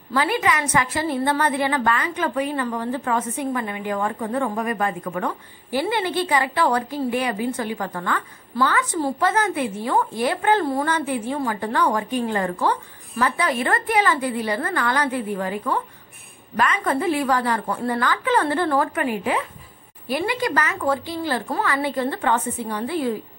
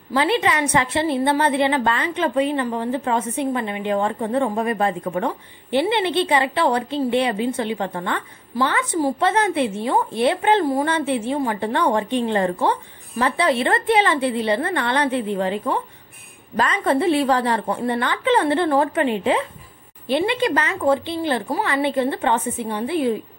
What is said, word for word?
மணி transaction இந்த மாதிரியான பேங்க்ல போய் நம்ம வந்து ப்ராசஸிங் பண்ண வேண்டிய ஒர்க் வந்து ரொம்பவே பாதிக்கப்படும். என்னன்னைக்கு கரெக்டா ஒர்க்கிங் டே அப்படின்னு சொல்லி பார்த்தோம்னா மார்ச் முப்பதாம் தேதியும் ஏப்ரல் மூணாம் தேதியும் மட்டும்தான் ஒர்க்கிங்ல இருக்கும். மற்ற இருபத்தி ஏழாம் தேதியில இருந்து நாலாம் தேதி வரைக்கும் பேங்க் வந்து லீவா தான் இருக்கும். இந்த நாட்களை வந்துட்டு நோட் பண்ணிட்டு என்னைக்கு பேங்க் ஒர்க்கிங்ல இருக்குமோ அன்னைக்கு வந்து ப்ராசஸிங் வந்து